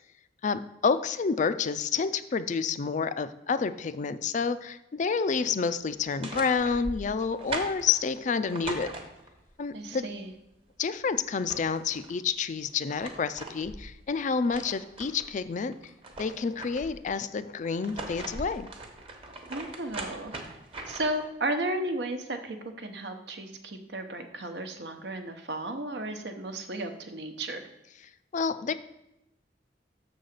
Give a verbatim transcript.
Um, oaks and birches tend to produce more of other pigments, so their leaves mostly turn brown, yellow, or stay kind of muted. Um, I the see. difference comes down to each tree's genetic recipe and how much of each pigment they can create as the green fades away. Oh. So, are there any ways that people can help trees keep their bright colors longer in the fall, or is it mostly up to nature? Well, there